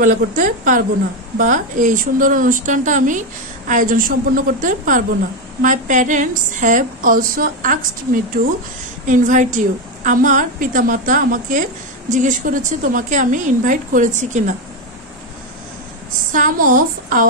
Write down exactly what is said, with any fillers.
বেলা করতে পারবো না বা এই সুন্দর অনুষ্ঠানটা আমি আয়োজন সম্পন্ন করতে পারবো না। My parents have also asked me to invite you. আমার পিতামাতা আমাকে জিজ্ঞেস করেছে তোমাকে আমি ইনভাইট করেছি কিনা। সাম অফ